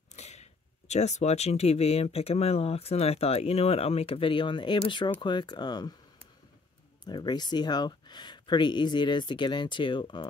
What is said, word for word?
just watching T V and picking my locks, and I thought, you know what, I'll make a video on the Abus real quick. Um, everybody see how pretty easy it is to get into. Um,